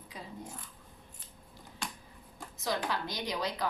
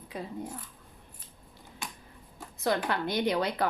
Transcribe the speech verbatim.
ก็เนี่ยส่วนฝั่งนี้เดี๋ยวไว้ก่อน